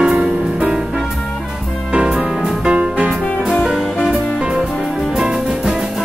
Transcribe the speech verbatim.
(no speech)